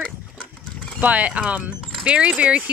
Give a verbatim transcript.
but um, very, very few